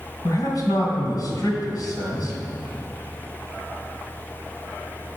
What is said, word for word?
Perhaps not in the strictest sense.